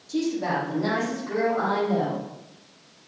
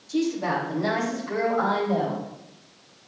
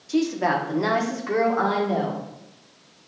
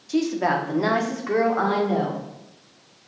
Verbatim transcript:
She's about the nicest girl I know."